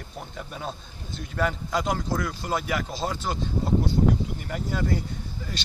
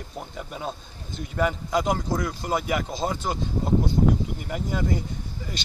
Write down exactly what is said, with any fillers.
pont ebben az ügyben. Tehát amikor ők feladják a harcot, akkor fogjuk tudni megnyerni.